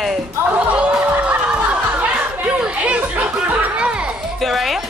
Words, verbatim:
Oh. You hit me in the head. Feel right?